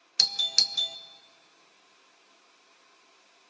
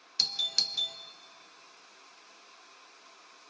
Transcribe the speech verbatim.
(no speech)